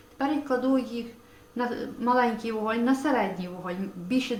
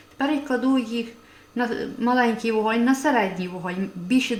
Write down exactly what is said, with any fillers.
Перекладу їх на маленький вогонь, на середній вогонь, більше